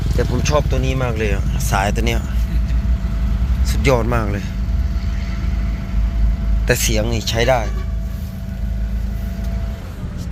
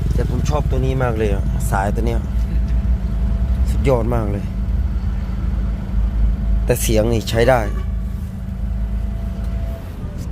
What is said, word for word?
แต่ผมชอบตัวนี้มากเลยอ่ะสายตัวเนี้ยสุดยอดมากเลยแต่เสียงนี่ใช้ได้